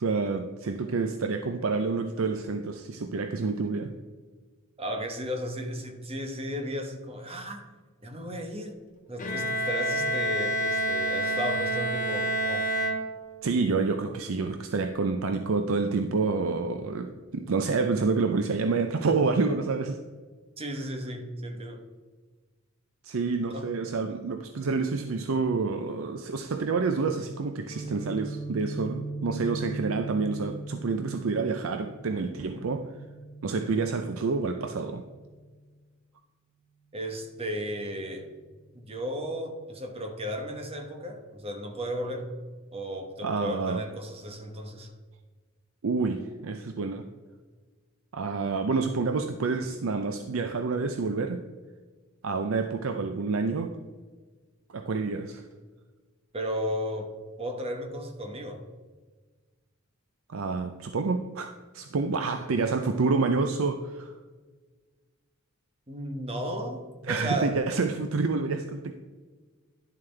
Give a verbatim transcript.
O sea, siento que estaría comparable a un loquito del centro si supiera que es mi último día. Ah, ok, sí, o sea, sí, sí, sí, sí, dirías como, ah, ya me voy a ir. O sea, pues, estarías, este, este, asustado, pues, todo el tiempo, no. Sí, yo, yo creo que sí, yo creo que estaría con pánico todo el tiempo, no sé, pensando que la policía ya me atrapó o algo, ¿no sabes? Sí, sí, sí, sí, sí, entiendo. Sí, no sé, o sea, me puse a pensar en eso y se me hizo, o sea, tenía varias dudas así como que existenciales de eso, no sé, o sea, en general también, o sea, suponiendo que se pudiera viajar en el tiempo, no sé, ¿tú irías al futuro o al pasado? Este, yo, o sea, pero quedarme en esa época, o sea, no poder volver, o te- poder tener Ah, cosas de ese entonces. uy, esa es buena. Ah, bueno, supongamos que puedes nada más viajar una vez y volver a una época o algún año, ¿a cuál irías? Pero puedo traerme cosas conmigo. Ah, supongo, supongo, ah, te irías al futuro mañoso, No, o te sea, irías al futuro y volverías contigo.